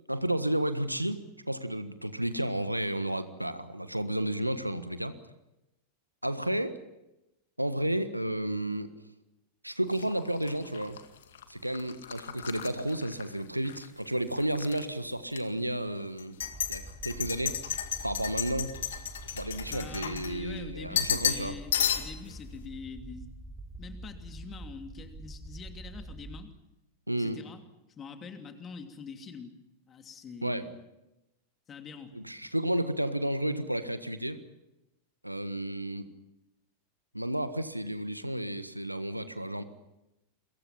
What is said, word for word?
Un peu dans cette boîte d'outils, je pense que dans tous les cas, en vrai, on aura bah, on aura besoin des humains, tu vois, dans tous les cas. Après, en vrai, euh, je peux comprendre un peu des gens, tu vois. C'est quand même un peu de la base, ça s'est ajouté. Quand tu vois les premières images qui sont sorties dans l'I A, euh, quelques années, par rapport à maintenant. Bah, ouais, au début, c'était, au début, c'était des, des, même pas des humains, on, les I A galéraient à faire des mains, et cetera. Mmh. Je me rappelle, maintenant, ils te font des films. Ah, c'est... Ouais. C'est aberrant. Je peux comprendre le côté un peu dangereux pour la créativité. Euh... Maintenant, après, c'est l'évolution et c'est là où on va, tu vois. Genre,